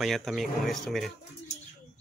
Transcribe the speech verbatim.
Vaya también con esto, miren.